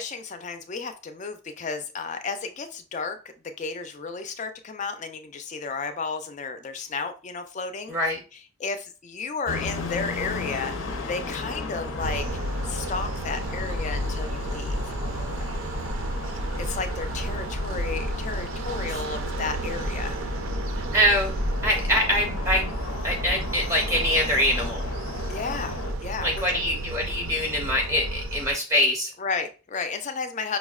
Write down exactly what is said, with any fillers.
fishing, sometimes we have to move because uh, as it gets dark, the gators really start to come out, and then you can just see their eyeballs and their their snout, you know, floating. Right. If you are in their area, they kind of like stalk that area until you leave. It's like they're territory territorial of that area. Oh, I, I, I, I, I, I like any other animal. Yeah, yeah. Like, what are you, what are you doing in my, in, in my space? Right, right. And sometimes my